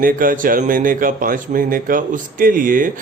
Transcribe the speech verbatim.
का, चार महीने का, पाँच महीने का, उसके लिए